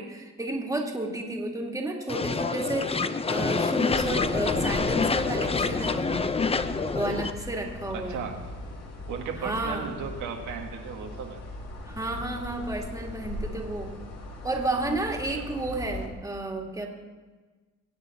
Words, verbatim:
लेकिन बहुत छोटी थी वो, तो उनके ना छोटे-छोटे से अ, शूज़ और अ, सैंडल्स का कलेक्शन है, वो अलग से रखा हुआ है। अच्छा, उनके पर्सनल जो हाँ। क पहनते थे वो सब है? हाँ, हाँ, हाँ, पर्सनल पहनते थे वो। और वहाँ ना एक वो है अ, क्या